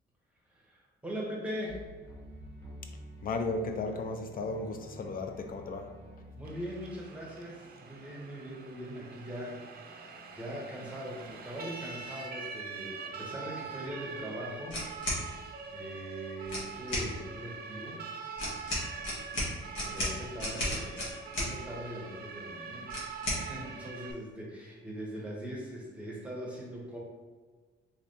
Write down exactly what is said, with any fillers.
Hola Pepe, Mario, ¿qué tal? ¿Cómo has estado? Un gusto saludarte, ¿cómo te va? muy bien, muchas gracias. Muy bien, muy bien, muy bien. Aquí ya, ya cansado, como caballo cansado, este, a pesar de que fue día de trabajo, eh, estuve muy activo, pero esta tarde, esta tarde a las diez de la mañana. Entonces, este, y desde las diez este, he estado haciendo cop.